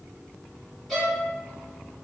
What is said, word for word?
(no speech)